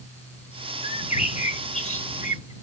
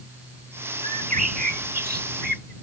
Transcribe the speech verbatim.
(no speech)